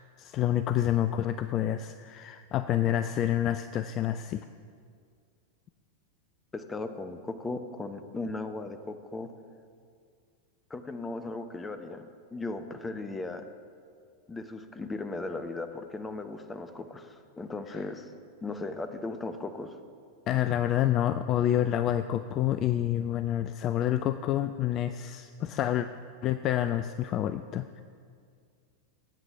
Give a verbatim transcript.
Es lo único que se me ocurre que podrías aprender a hacer en una situación así. Pescado con coco, con un agua de coco. Creo que no es algo que yo haría. Yo preferiría desuscribirme de la vida porque no me gustan los cocos. Entonces, no sé, ¿a ti te gustan los cocos? Eh, la verdad no, odio el agua de coco y bueno, el sabor del coco es pasable, pero no es mi favorito.